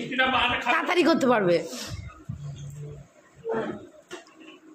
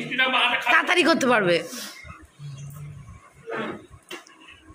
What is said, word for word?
তাড়াতাড়ি করতে পারবে।